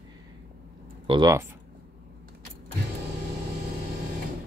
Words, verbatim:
goes off.